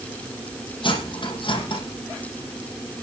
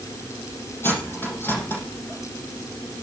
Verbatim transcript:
(no speech)